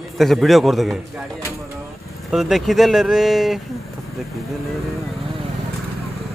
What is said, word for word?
देखिए वीडियो कर देखे तो देखीदेले रे देखीदेले रे।